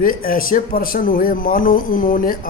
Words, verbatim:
वे ऐसे पर्सन हुए मानो उन्होंने